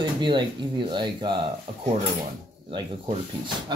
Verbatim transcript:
It'd be like, it'd be like uh, a quarter one, like a quarter piece.